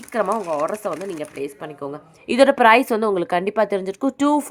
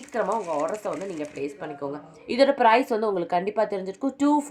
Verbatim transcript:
சீக்கிரமாக உங்கள் ஆர்டர்ஸை வந்து நீங்கள் ப்ளேஸ் பண்ணிக்கோங்க. இதோட ப்ரைஸ் வந்து உங்களுக்கு கண்டிப்பாக தெரிஞ்சிருக்கும். டூ